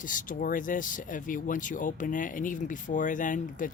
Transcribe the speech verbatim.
to store this if you once you open it, and even before then, but